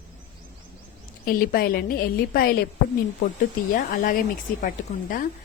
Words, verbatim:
ఎల్లిపాయలండి. ఎల్లిపాయలు ఎప్పుడు నేను పొట్టు తీయ అలాగే మిక్సీ పట్టుకుంటా.